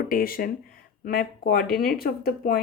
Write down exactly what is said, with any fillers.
rotation, map coordinates of the point